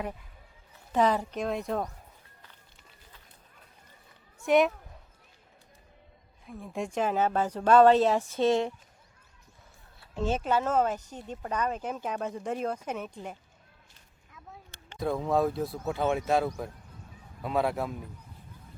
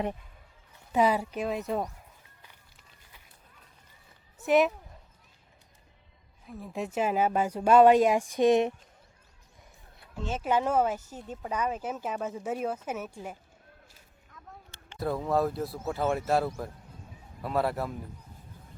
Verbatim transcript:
ધાર કહેવાય જો છે અને ધજા ને આ બાજુ બાવળિયા છે. અહીંયા એકલા ન આવે, સી દીપડા આવે કેમ કે આ બાજુ દરિયો છે ને એટલે. મિત્રો હું આવી ગયો છું કોઠાવાળી ધાર ઉપર અમારા ગામની.